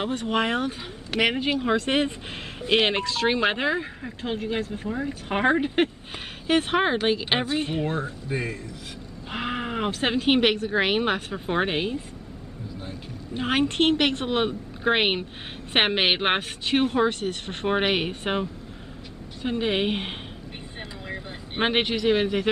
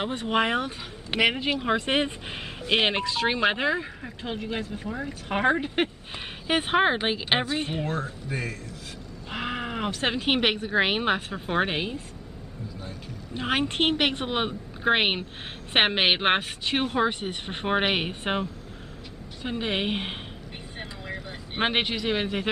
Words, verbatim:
That was wild. Managing horses in extreme weather, I've told you guys before, it's hard. It's hard, like That's every... four days. Wow, seventeen bags of grain lasts for four days. It was nineteen. nineteen bags of grain Sam made lasts two horses for four days, so Sunday, Similar, but Monday, Tuesday, Wednesday, Thursday.